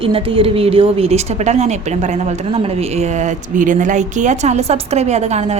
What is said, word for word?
ഇന്നത്തെ ഈ ഒരു വീഡിയോ വീഡിയോ ഇഷ്ടപ്പെട്ടാൽ ഞാൻ എപ്പോഴും പറയുന്ന പോലെ തന്നെ നമ്മുടെ വീഡിയോ ഒന്ന് ലൈക്ക് ചെയ്യുക, ചാനൽ സബ്സ്ക്രൈബ് ചെയ്യാതെ കാണുന്നവർ